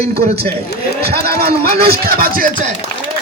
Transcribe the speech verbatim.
করেছে, সাধারণ মানুষকে বাঁচিয়েছে।